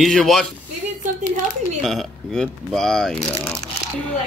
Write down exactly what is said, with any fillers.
You should watch. Maybe it's something helping me. Goodbye, y'all.